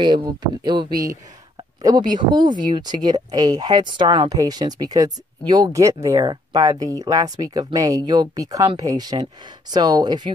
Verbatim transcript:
it will it will be it will behoove you to get a head start on patience, because you'll get there by the last week of May. You'll become patient. So if you